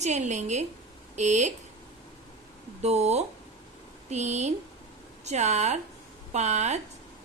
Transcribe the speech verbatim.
chain लेंगे, एक, दो, तीन, चार, पांच,